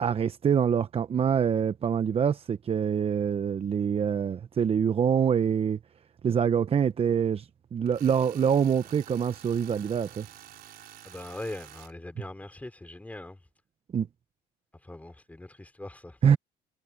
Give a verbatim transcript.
à rester dans leur campement euh, pendant l'hiver, c'est que euh, les, euh, tu sais, les Hurons et les Algonquins étaient, le- leur, leur ont montré comment survivre à l'hiver. Tu sais. Ah bah ouais, bah, on les a bien remerciés, c'est génial, hein. Mm. Enfin bon, c'est une autre histoire ça.